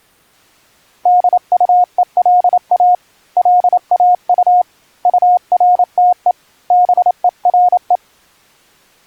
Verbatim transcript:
(no speech)